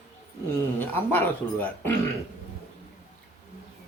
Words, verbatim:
அம்பாவை சொல்லுவார்.